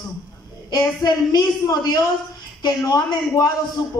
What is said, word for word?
Es el mismo Dios que no ha menguado su poder.